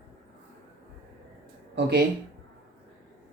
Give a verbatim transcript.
okay